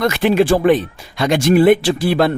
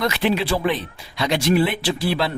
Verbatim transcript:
tin ka job le haga jing le chuki ban